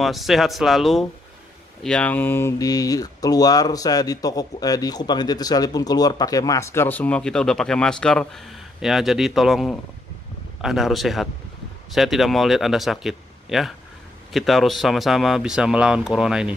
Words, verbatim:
Sehat selalu, yang di keluar saya di toko eh, di Kupang N T T sekalipun keluar pakai masker, semua kita udah pakai masker ya, jadi tolong Anda harus sehat. Saya tidak mau lihat Anda sakit ya. Kita harus sama-sama bisa melawan corona ini.